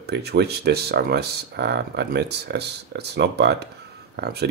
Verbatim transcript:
page, which this I must uh, admit as it's not bad. Um, so